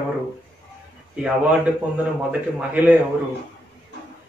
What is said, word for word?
ఎవరు? ఈ అవార్డు పొందిన మొదటి మహిళ ఎవరు?